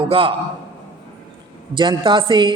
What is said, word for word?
होगा। जनता से